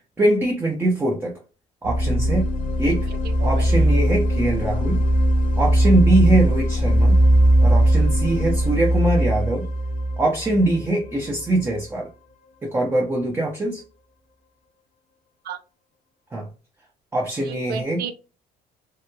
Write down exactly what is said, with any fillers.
Twenty twenty four तक। Option है एक, ऑप्शन ए है के एल राहुल, ऑप्शन बी है रोहित शर्मा और ऑप्शन सी है सूर्य कुमार यादव, ऑप्शन डी है यशस्वी जायसवाल। एक और बार बोल दूं क्या ऑप्शंस? हाँ, ऑप्शन ए है